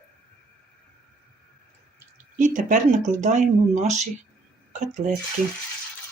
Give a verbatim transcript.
І тепер накладаємо наші котлетки.